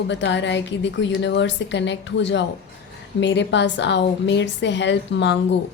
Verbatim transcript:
बता रहा है कि देखो यूनिवर्स से कनेक्ट हो जाओ, मेरे पास आओ, मेरे से हेल्प मांगो,